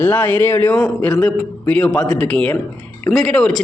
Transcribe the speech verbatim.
எல்லா ஏரியாவிலையும் இருந்து வீடியோ பார்த்துட்ருக்கீங்க. உங்கள்கிட்ட ஒரு